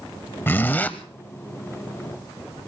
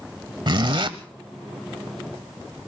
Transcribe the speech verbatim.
(no speech)